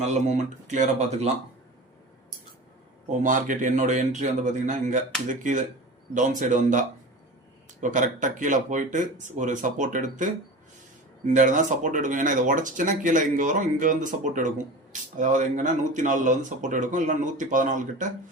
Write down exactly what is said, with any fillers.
நல்ல மூமெண்ட் கிளியராக பார்த்துக்கலாம். இப்போ மார்க்கெட் என்னோட என்ட்ரி வந்து பார்த்தீங்கன்னா இங்கே இது கீழே டவுன் சைடு வந்தா இப்போ கரெக்டாக கீழே போயிட்டு ஒரு சப்போர்ட் எடுத்து இந்த இடம் தான் சப்போர்ட் எடுக்கும். ஏன்னா இதை உடச்சிச்சுன்னா கீழே இங்கே வரும், இங்கே வந்து சப்போர்ட் எடுக்கும். அதாவது எங்கன்னா நூற்றி நாலில் வந்து சப்போர்ட் எடுக்கும், இல்லைனா நூற்றி பதினாலு கிட்ட